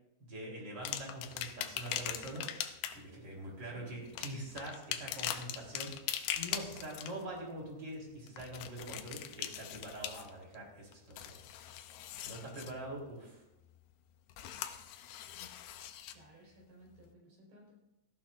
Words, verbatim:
elevando la confrontación a otra persona, tiene que tener muy claro que quizás esa confrontación no, o sea, no vaya como tú quieres y se salga un poquito de control, que estar preparado a manejar esa situación. Si no estás preparado, uff.